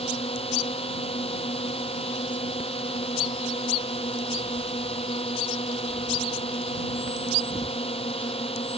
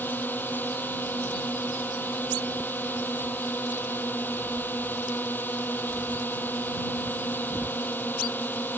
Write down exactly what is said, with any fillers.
(no speech)